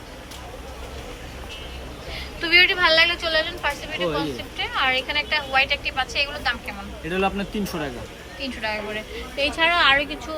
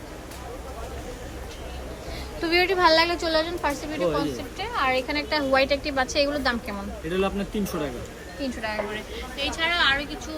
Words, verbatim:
তো ভিডিওটি ভালো লাগলে চলে আসুন ফার্স্ট ভিডিও কনসেপ্টে। আর এখানে একটা হোয়াইট অ্যাক্টিভ আছে, এগুলোর দাম কেমন? এটা হলো আপনার তিনশো টাকা তিনশো টাকা করে। তো এছাড়া আরো কিছু